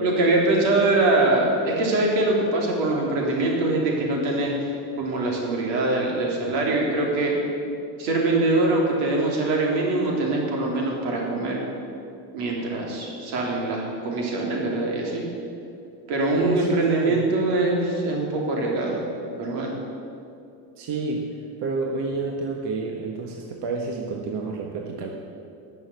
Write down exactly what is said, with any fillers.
Lo que había pensado era, es que sabes que lo que pasa con los emprendimientos es de que no tenés como la seguridad del, del salario. Y creo que ser vendedor, aunque te den un salario mínimo, tenés por lo menos para comer mientras salen las comisiones, ¿verdad? Y así. Pero un emprendimiento es, es un poco arriesgado, pero bueno. Sí, pero oye, ya me tengo que ir, entonces ¿te parece si continuamos la plática luego?